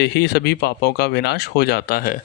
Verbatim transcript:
ही सभी पापों का विनाश हो जाता है।